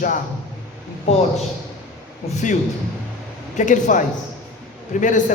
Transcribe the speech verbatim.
jarro, um pote, um filtro. O que é que ele faz? Primeiro ele